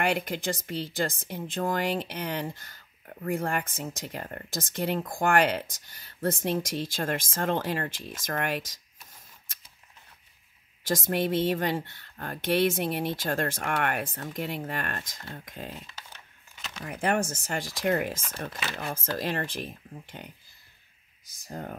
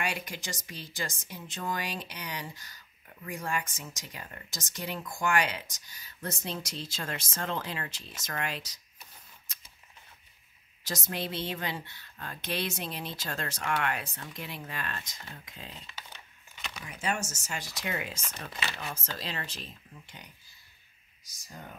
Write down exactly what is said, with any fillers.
It could just be just enjoying and relaxing together, just getting quiet, listening to each other's subtle energies, right? Just maybe even uh, gazing in each other's eyes. I'm getting that. Okay. All right, that was a Sagittarius. Okay, also energy. Okay. So,